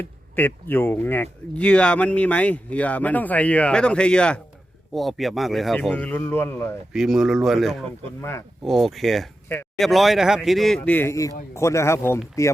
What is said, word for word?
ติดอยู่แงกเหยื่อมันมีไหมเหยื่อมันไม่ต้องใส่เหยื่อไม่ต้องใส่เหยื่อโอ้เอาเปรียบมากเลยครับผมฝีมือล้วนๆเลยฝีมือล้วนๆเลยไม่ต้องลงทุนมากโอเคเรียบร้อยนะครับทีนี้นี่อีกคนนะครับผมเตรียม